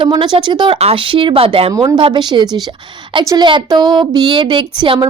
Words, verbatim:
তো মনে হচ্ছে আজকে তোর আশীর্বাদ এমনভাবে সেজেছিস। অ্যাকচুয়ালি এত বিয়ে দেখছি আমার